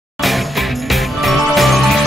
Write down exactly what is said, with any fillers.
(no speech)